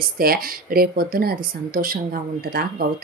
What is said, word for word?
ఇస్తే రేపొద్దున అది సంతోషంగా ఉంటుందా? గౌతమ్